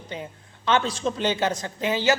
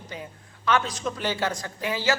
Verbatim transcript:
सकते हैं, आप इसको प्ले कर सकते हैं। या